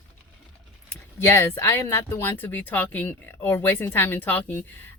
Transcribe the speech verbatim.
Yes, I am not the one to be talking or wasting time in talking.